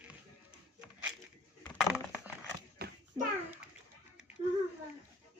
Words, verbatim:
Bye.